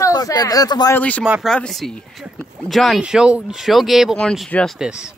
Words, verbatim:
Fuck that, that's a violation of my privacy. John, show show Gabe Orange justice.